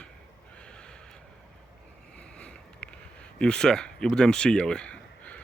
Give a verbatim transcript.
І все, і будемо сіяли.